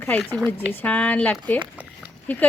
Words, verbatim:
खायची भजी छान लागते. ही